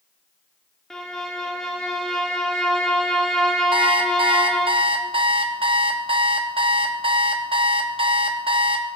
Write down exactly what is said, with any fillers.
(no speech)